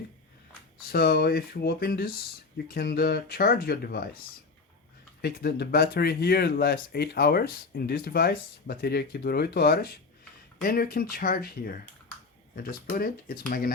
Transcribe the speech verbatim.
So if you open this, you can uh, charge your device. I think the, the battery here lasts eight hours in this device. Bateria aqui dura oito horas. And you can charge here. I just put it, it's magnetic.